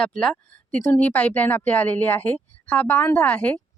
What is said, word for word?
आपला, तिथून ही पाईपलाईन आपली आलेली आहे। हा बांध आहे